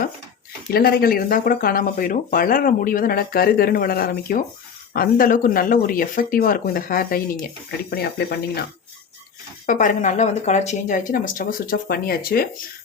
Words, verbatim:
இளநரைகள் இருந்தால் கூட காணாமல் போயிடும். வளர்கிற முடி வந்து நல்லா கரு கருன்னு வளர ஆரம்பிக்கும். அந்த அளவுக்கு நல்ல ஒரு எஃபெக்டிவாக இருக்கும் இந்த ஹேர் டை நீங்கள் ரெடி பண்ணி அப்ளை பண்ணிங்கன்னா. இப்போ பாருங்கள் நல்லா வந்து கலர் சேஞ்ச் ஆகிடுச்சு. நம்ம ஸ்டவ்வை சுவிட்ச் ஆஃப் பண்ணியாச்சு.